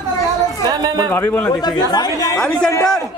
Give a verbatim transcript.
भाभी बोलना दिखेगा। भाभी सेंटर